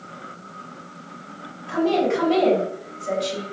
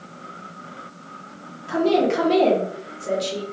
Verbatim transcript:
"Come in, come in," said she.